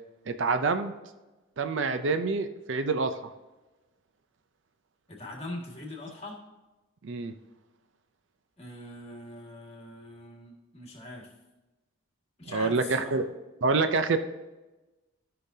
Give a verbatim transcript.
اتعدمت تم اعدامي في عيد الاضحى. اتعدمت في عيد الأضحى. امم آه... مش عارف. مش اقول لك عارف اخر الصراحة. اقول لك اخر